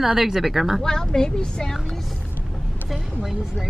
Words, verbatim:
Another exhibit, Grandma. Well, maybe Sammy's family is there.